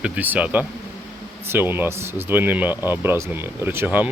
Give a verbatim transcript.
п'ятдесят. Це у нас з двойними образними рычагами.